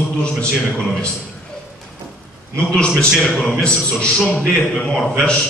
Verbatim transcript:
Nuk dush me qenë ekonomist. Nuk dush me qenë ekonomist, sepse shumë lehtë me marrë vesh